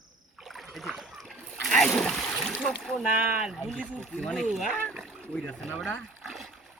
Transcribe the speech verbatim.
I না সপনা গুলি ফুটি মানে ওই রাস্তা না বড়া